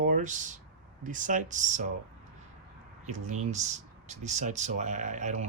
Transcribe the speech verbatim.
towards this side, so it leans to this side, so I, I don't